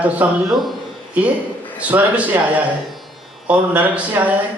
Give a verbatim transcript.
तो समझ लो ये स्वर्ग से आया है और नरक से आया है।